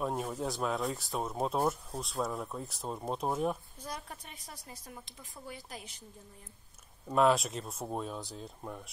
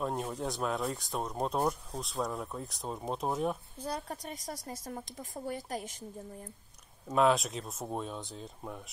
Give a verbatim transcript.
Annyi, hogy ez már a X-Tour motor, Husqvarna-nak a X-Tour motorja. Az alkatrészt azt néztem, a kipufogója teljesen ugyanolyan. Más a kipufogója azért, más.